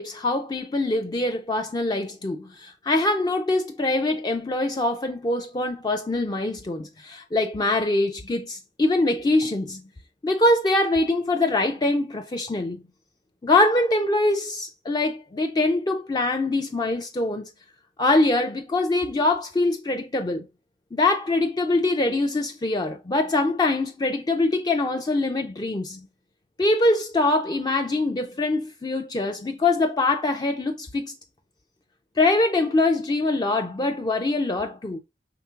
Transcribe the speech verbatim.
how people live their personal lives too. I have noticed private employees often postpone personal milestones like marriage, kids, even vacations because they are waiting for the right time professionally. Government employees, like, they tend to plan these milestones earlier because their jobs feels predictable. That predictability reduces fear, but sometimes predictability can also limit dreams. People stop imagining different futures because the path ahead looks fixed. Private employees dream a lot but worry a lot too.